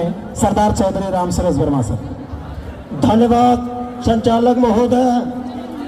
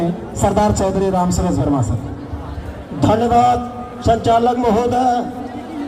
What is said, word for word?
सरदार चौधरी राम सूरज Verma sir. धन्यवाद संचालक महोदय।